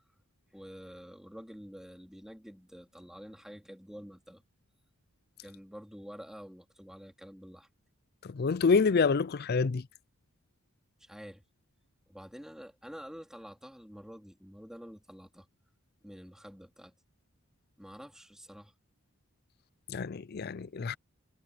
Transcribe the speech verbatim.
و- والراجل اللي بينجد طلع لنا حاجة كانت جوه المرتبة، كان برضو ورقة ومكتوب عليها كلام بالأحمر. طب وانتوا مين اللي بيعمل لكم الحاجات دي؟ مش عارف. وبعدين أنا أنا أنا اللي طلعتها المرة دي، المرة دي أنا اللي طلعتها من المخدة بتاعتي. معرفش الصراحة. يعني يعني